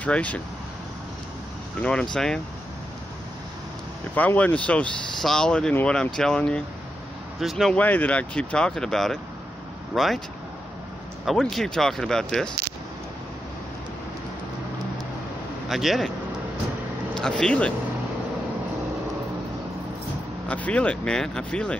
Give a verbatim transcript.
concentration. You know what I'm saying? If I wasn't so solid in what I'm telling you, there's no way that I'd keep talking about it, right? I wouldn't keep talking about this. I get it. I feel it. I feel it, man. I feel it.